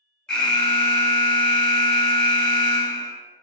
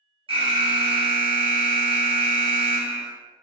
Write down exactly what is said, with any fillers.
(no speech)